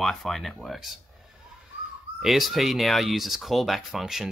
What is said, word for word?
Wi-Fi networks. E S P now uses callback functions